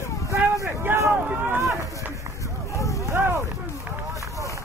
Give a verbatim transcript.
¡Bravo, hombre! ¡Bravo! ¡Bravo!